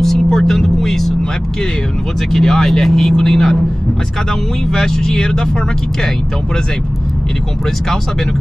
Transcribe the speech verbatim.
se importando com isso. Não é porque, eu não vou dizer que ele, ah, ele é rico nem nada, mas cada um investe o dinheiro da forma que quer. Então, por exemplo, ele comprou esse carro sabendo que